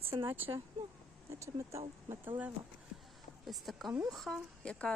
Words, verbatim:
Це наче, ну, наче метал, металева. Ось така муха, яка